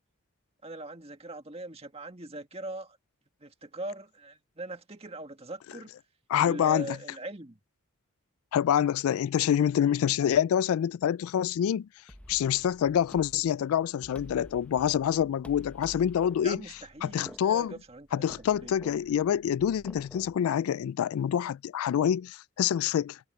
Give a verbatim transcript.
انا لو عندي ذاكره عضليه مش هيبقى عندي ذاكره لافتكار، ان انا افتكر او لتذكر هيبقى عندك العلم. هيبقى عندك صدق. انت مش انت مش مش يعني انت مثلا ان انت اتعلمت خمس سنين مش مش هتقدر ترجعه خمس سنين، هترجعه مثلا شهرين ثلاثه، وحسب حسب مجهودك وحسب انت برضه ايه هتختار. هتختار ترجع يا يا دود. انت مش هتنسى كل حاجه، انت الموضوع هتبقى ايه تحس مش فاكر.